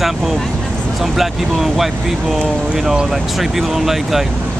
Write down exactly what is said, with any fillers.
For example, some black people and white people, you know, like straight people don't like like